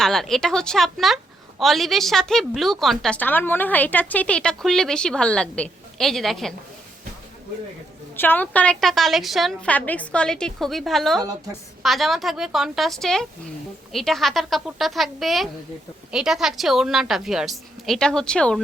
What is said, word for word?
Colour, এটা হচ্ছে আপনার অলিভের সাথে ব্লু কন্ট্রাস্ট। আমার মনে হয় এটার চাইতে এটা খুললে বেশি ভালো লাগবে। এই যে দেখেন চমৎকার একটা কালেকশন, ফ্যাব্রিক্স কোয়ালিটি খুবই ভালো। পাজামা থাকবে কন্ট্রাস্টে, এটা হাতার কাপড়টা থাকবে, এটা থাকছে ওড়নাটা ভিউয়ার্স, এটা হচ্ছে ওড়না।